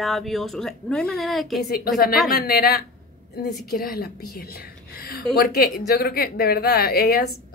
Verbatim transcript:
labios, o sea, no hay manera de que... Sí, o sea, no hay manera ni siquiera de la piel. Porque yo creo que, de verdad, ellas...